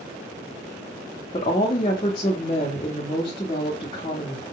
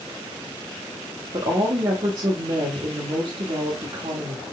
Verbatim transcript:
But all the efforts of men in the most developed economy